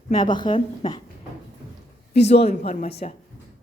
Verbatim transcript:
Mənə baxın, mən. Vizual informasiya.